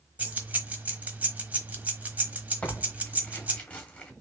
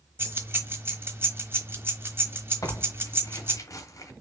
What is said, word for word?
(no speech)